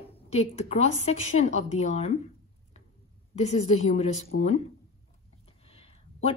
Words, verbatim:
Take the cross section of the arm. This is the humerus bone. What